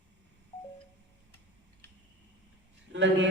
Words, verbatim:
लगे